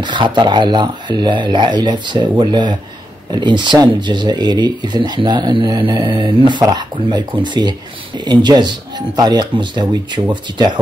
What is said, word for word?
خطر على العائلات ولا الإنسان الجزائري. إذن احنا نفرح كل ما يكون فيه إنجاز عن طريق مزدوج وافتتاحه.